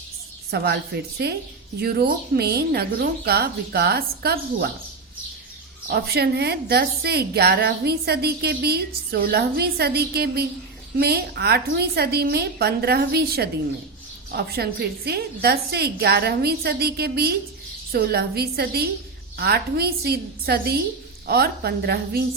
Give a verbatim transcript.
सवाल फिर से, यूरोप में नगरों का विकास कब हुआ? ऑप्शन है दस से ग्यारहवीं सदी के बीच, सोलहवीं सदी के बीच में, आठवीं सदी में, पंद्रहवीं सदी में। ऑप्शन फिर से, दस से ग्यारहवीं सदी के बीच, सोलहवीं सदी, आठवीं सदी और पंद्रहवीं